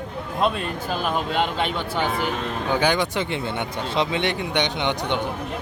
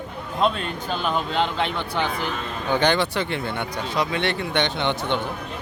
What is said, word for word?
হবে ইনশাআল্লাহ হবে, আর গাই বাচ্চা আছে। ও গাই বাচ্চাও কিনবেন, আচ্ছা সব মিলিয়ে কিন্তু দেখাশোনা হচ্ছে দর্শক।